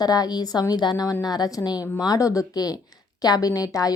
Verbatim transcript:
ಥರ ಈ ಸಂವಿಧಾನವನ್ನು ರಚನೆ ಮಾಡೋದಕ್ಕೆ ಕ್ಯಾಬಿನೆಟ್ ಆಯೋಗ